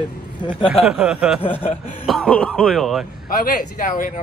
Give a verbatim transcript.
Ôi dồi ôi. Ok, xin chào, hẹn gặp lại.